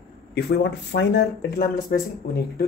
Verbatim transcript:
If we want finer interlaminar spacing, we need to